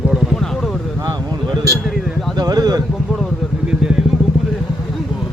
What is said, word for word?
மூணு வருது. ஆ மூணு வருது. அது வருது. கொம்போட வருது.